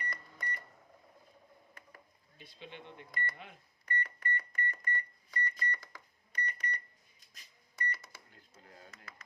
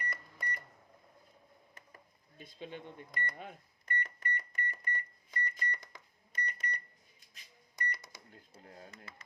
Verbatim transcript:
Display तो दिखा यार, डिस्प्ले है नहीं।